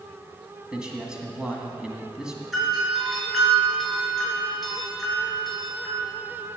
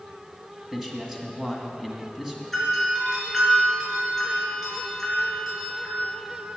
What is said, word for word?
Then she asked him why he ended this way.